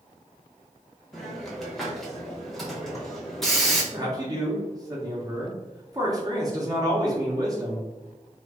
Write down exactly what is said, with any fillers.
Perhaps you do, said the emperor, for experience does not always mean wisdom.